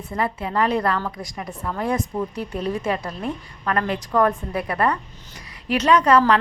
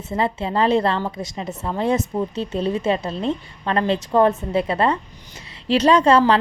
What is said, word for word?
చేసిన తెనాలి రామకృష్ణుడి సమయస్ఫూర్తి తెలివితేటల్ని మనం మెచ్చుకోవాల్సిందే కదా. ఇట్లాగా మన